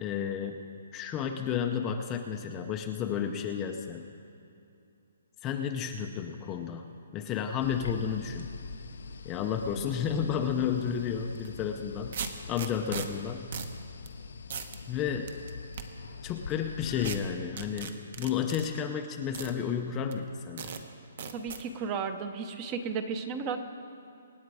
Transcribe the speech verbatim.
Ee, şu anki dönemde baksak mesela başımıza böyle bir şey gelse. Sen ne düşünürdün bu konuda? Mesela Hamlet olduğunu düşün. Ya Allah korusun baban öldürülüyor biri tarafından, amcan tarafından. Ve çok garip bir şey yani. Hani bunu açığa çıkarmak için mesela bir oyun kurar mıydın sen de? Tabii ki kurardım. Hiçbir şekilde peşini bırak.